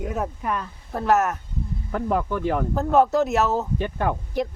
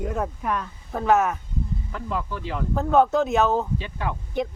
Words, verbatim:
อยู่ท่านค่ะเพิ่นว่าเพิ่นบอกตัวเดียวเพิ่นบอกตัวเดียวเจ็ดเก้าเจ็ด